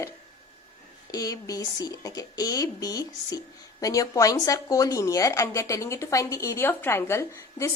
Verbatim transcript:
A, B, C. Okay, A, B, C. When your points are collinear and they are telling you to find the area of triangle, this